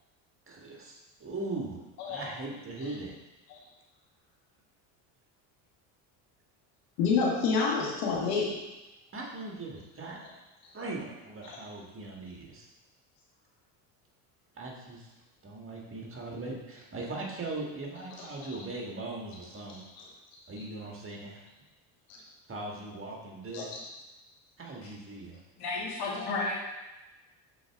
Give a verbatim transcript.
Cause ooh, I hate to hear that. You know, Kiana's twenty-eight. I don't give a goddamn what how old Keanu is. I just don't like being called a baby. Like if I call if I called you a bag of bones or something, or you know what I'm saying, called you walking dust, how would you feel? Now you supposed to pray.